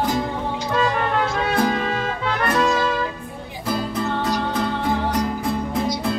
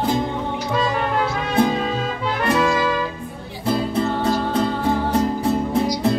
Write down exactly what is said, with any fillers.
(no speech)